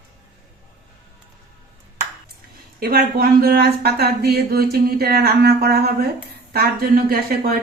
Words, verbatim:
এবার গন্ধরাজ পাতা দিয়ে দই চিংড়িটা রান্না করা হবে। তার জন্য গ্যাসে কড়াই